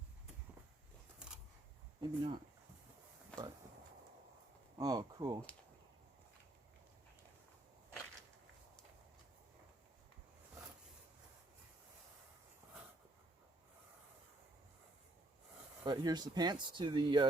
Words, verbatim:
Maybe not. But, oh, cool. But here's the pants to the uh,